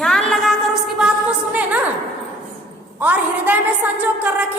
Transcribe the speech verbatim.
ध्यान लगाकर उसकी बात को सुने ना और हृदय में संजो कर रखे।